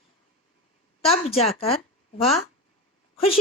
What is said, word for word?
तब जाकर वह खुशी